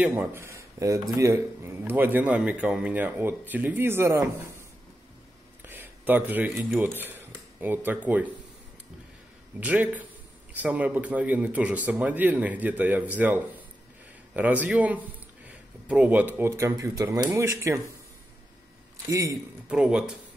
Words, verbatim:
Две, два динамика у меня от телевизора. Также идет вот такой джек, самый обыкновенный, тоже самодельный. Где-то я взял разъем, провод от компьютерной мышки и провод